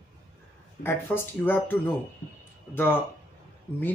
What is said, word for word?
At first you have to know the meaning